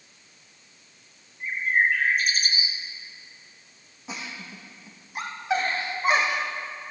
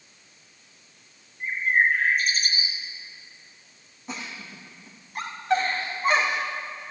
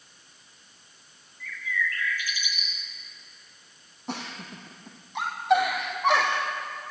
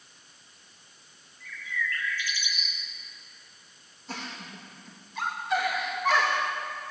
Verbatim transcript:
(no speech)